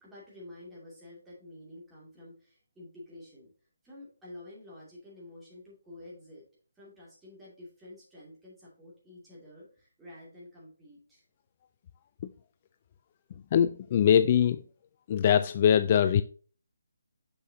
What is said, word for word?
but to remind ourselves that meaning come from integration, from allowing logic and emotion to coexist, from trusting that different strength can support each other rather than compete. And maybe that's where the re-